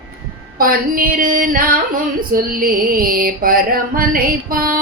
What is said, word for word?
பன்னிரு நாமம் சொல்லி பரமனை பா